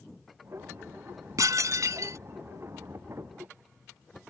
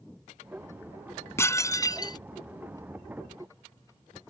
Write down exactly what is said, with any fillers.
(no speech)